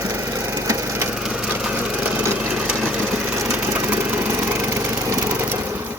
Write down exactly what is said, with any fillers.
(no speech)